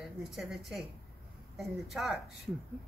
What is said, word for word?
ricevete in the church. Mm-hmm.